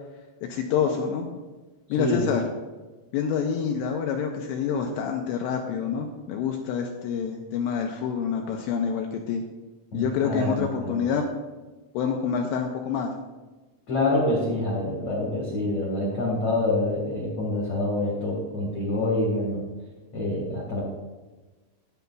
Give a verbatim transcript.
exitoso, ¿no? Mira, Sí, César, viendo ahí la hora veo que se ha ido bastante rápido, ¿no? Me gusta este tema del fútbol, me apasiona igual que ti. Y yo creo que en otra ah, oportunidad podemos conversar un poco más. claro que sí, Jairo, claro que sí, de verdad encantado de haber eh, conversado esto contigo y bueno, eh, hasta luego.